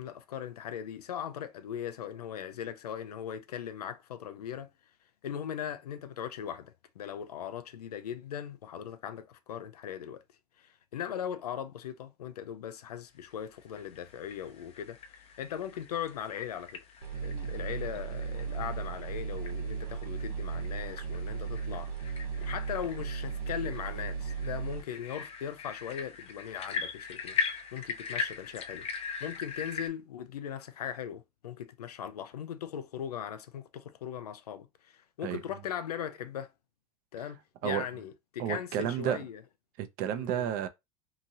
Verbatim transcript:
الافكار الانتحاريه دي، سواء عن طريق ادويه، سواء ان هو يعزلك، سواء ان هو يتكلم معاك فتره كبيره. المهم ان ان انت ما تقعدش لوحدك، ده لو الاعراض شديده جدا وحضرتك عندك افكار انتحاريه دلوقتي. انما لو الاعراض بسيطه وانت يا دوب بس حاسس بشويه فقدان للدافعيه وكده، انت ممكن تقعد مع العيله. على فكره العيله، القعده مع العيله وان انت تاخد وتدي مع الناس وان انت تطلع، وحتى لو مش هتتكلم مع الناس، ده ممكن يرفع شويه الدوبامين عندك الشركة. ممكن تتمشى تمشيه حلو، ممكن تنزل وتجيب لنفسك حاجه حلوه، ممكن تتمشى على البحر، ممكن تخرج خروجه مع نفسك، ممكن تخرج خروجه مع اصحابك، ممكن تروح ايوه. تلعب لعبه بتحبها. تمام، هو يعني هو تكنسل الكلام ده شويه. الكلام ده